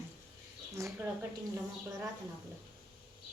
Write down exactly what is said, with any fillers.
इकडं कटिंगला मोकळं राहतं ना आपलं.